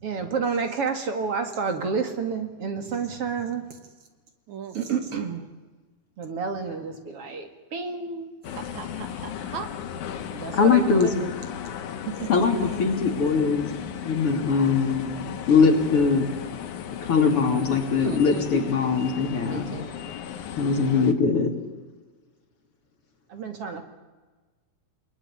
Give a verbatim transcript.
and put on that castor oil, I start glistening in the sunshine. Mm. The melanin just be like, bing. I like those. I like the fifty oils and the um, lip, the color balms, like the lipstick balms they have. Those are really good. I've been trying to